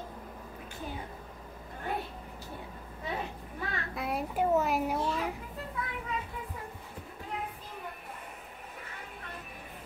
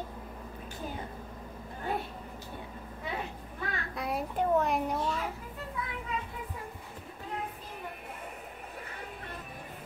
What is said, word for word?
I can't. I can't. Mom. I don't want to.